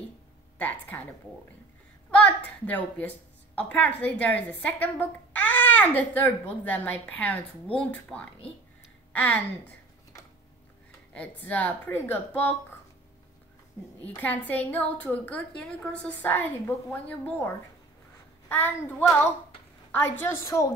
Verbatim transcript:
that's kind of boring. But there will be a, apparently there is a second book and a third book that my parents won't buy me, and it's a pretty good book. You can't say no to a good Unicorn Society book when you're bored. And well, I just hope